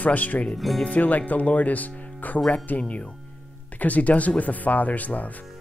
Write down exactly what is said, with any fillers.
frustrated, when you feel like the Lord is correcting you, because He does it with a father's love.